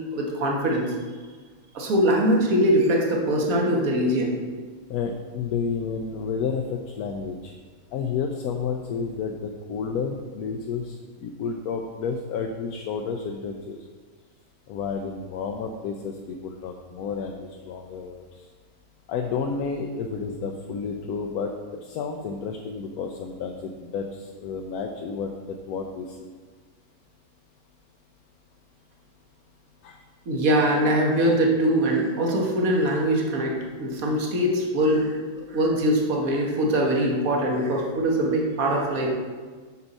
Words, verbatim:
with confidence. So, language really reflects the personality of the region. And even weather affects language. I hear someone says that the colder places people talk less and use shorter sentences, while in warmer places people talk more and use longer words. I don't know if it is the fully true, but it sounds interesting because sometimes it does uh, match what that what we see. Yeah, and I have heard that too. And also, food and language connect. In some states, word, words used for many foods are very important because food is a big part of life.